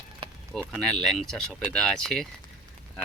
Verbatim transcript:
ওখানে ল্যাংচা সফেদা আছে।